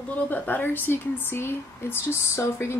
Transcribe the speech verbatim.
a little bit better so you can see. It's just so freaking